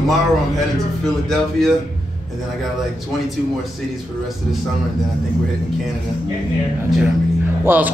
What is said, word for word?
Tomorrow I'm heading to Philadelphia, and then I got like twenty-two more cities for the rest of the summer, and then I think we're hitting Canada and Germany. Well,